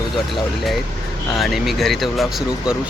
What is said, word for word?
वाटे लावलेले आहेत आणि मी घरी तो व्लॉग सुरू करू